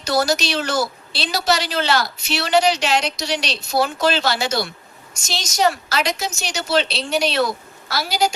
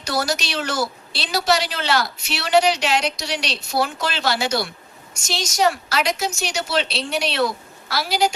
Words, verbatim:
തോന്നുകയുള്ളൂ എന്നു പറഞ്ഞുള്ള funeral ഡയറക്ടറിന്റെ phone call വന്നതും ശേഷം അടക്കം ചെയ്തപ്പോൾ എങ്ങനെയോ അങ്ങനെ